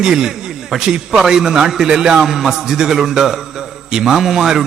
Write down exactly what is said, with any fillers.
പക്ഷെ ഇപ്പറയുന്ന നാട്ടിലെല്ലാം മസ്ജിദുകളുണ്ട്, ഇമാമുമാരുണ്ട്.